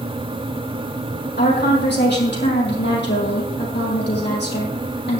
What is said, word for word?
Our conversation turned naturally upon the disaster, and